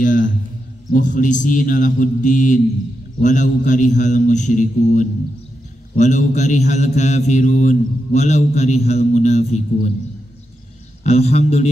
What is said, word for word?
Ya mukhlishina lahuddin walau karihal musyrikun walau karihal kafirun walau karihal munafikun. Alhamdulillah.